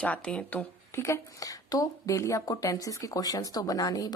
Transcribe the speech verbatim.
चाहते हैं तो, ठीक है। तो डेली आपको टेंसेस के क्वेश्चंस तो बनाने ही